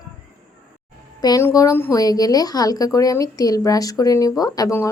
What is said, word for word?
pan গরম হয়ে গেলে হালকা করে আমি তেল ব্রাশ করে নেব এবং